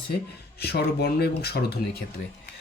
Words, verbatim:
স্বরবর্ণ এবং স্বরধ্বনির ক্ষেত্রে।